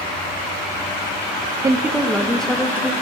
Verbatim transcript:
Can people love each other too?